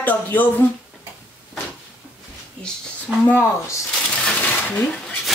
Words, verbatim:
of the oven is small. See?